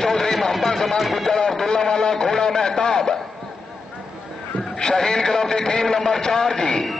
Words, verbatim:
चौधरी मोहम्मद जमान गुज्जर अब्दुल्ला वाला घोड़ा मेहताब शाहीन क्लब की टीम नंबर चार जी